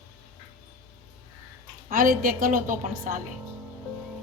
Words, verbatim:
આ રીતે કરો તો પણ ચાલે.